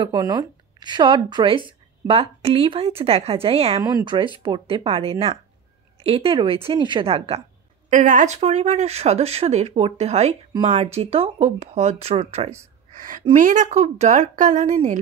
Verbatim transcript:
কোনো short dress বা cleavage দেখা যায় এমন ড্রেস পরতে পারে না। এতে রয়েছে নিষেধাজ্ঞা। রাজ পরিবারের সদস্যদের পরতে হয় মার্জিত ও ভদ্র ড্রেস। মেয়েরা খুব ডার্ক কালারের নেল